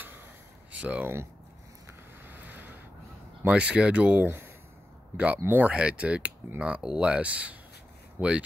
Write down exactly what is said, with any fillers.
So my schedule got more hectic, not less, which